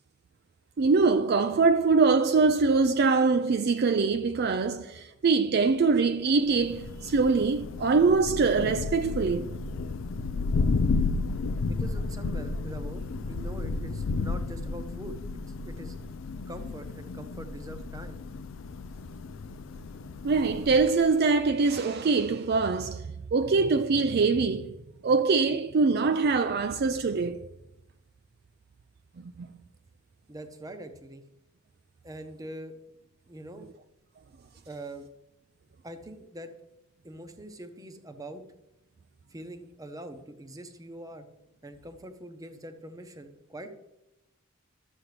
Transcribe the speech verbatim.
You know, comfort food also slows down physically because we tend to re- eat it slowly, almost uh, respectfully. Because on some wel- level, we know it is not just about food, it's, it is comfort, and comfort deserves time. Yeah, it tells us that it is okay to pause, okay to feel heavy, okay to not have answers today. That's right, actually. And, uh, you know, uh, I think that emotional safety is about feeling allowed to exist who you are, and comfort food gives that permission quite